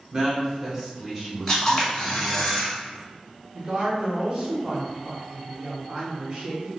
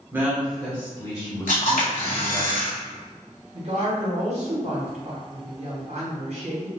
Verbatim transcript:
Manifestly, she would not, and yet, The gardener also wanted Buckley, the young miner, ashamed